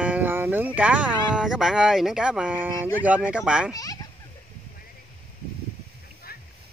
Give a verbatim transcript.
Nướng cá các bạn ơi, nướng cá mà với gom nha các bạn.